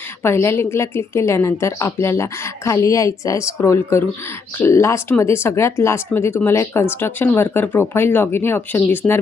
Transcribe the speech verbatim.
पहिल्या लिंकला क्लिक केल्यानंतर आपल्याला खाली यायचं आहे स्क्रोल करून. लास्टमध्ये सगळ्यात लास्टमध्ये तुम्हाला एक कन्स्ट्रक्शन वर्कर प्रोफाईल लॉगिन हे ऑप्शन दिसणार.